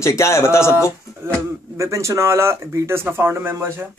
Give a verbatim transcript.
क्या है बता सबको। विपिन चुनावाला बीटस ना फाउंडर मेंबर्स है।